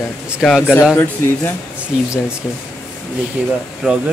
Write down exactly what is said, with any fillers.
इसका गला स्लीव्स है स्लीव्स है इसके देखिएगा ट्राउजर